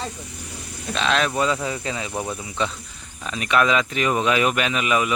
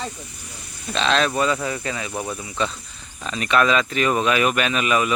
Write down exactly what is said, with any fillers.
काय बोला सारखं नाही बाबा तुमका. आणि काल रात्री हो बघा ह्यो बॅनर लावलो